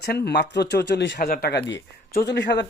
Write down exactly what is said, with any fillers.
মাত্র চৌচল্লিশ হাজার টাকা দিয়ে। চৌচল্লিশ হাজার